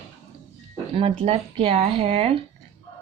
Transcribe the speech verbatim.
मतलब क्या है?